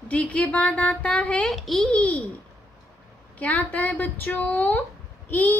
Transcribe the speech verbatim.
D के बाद आता है ई। क्या आता है बच्चों? ई।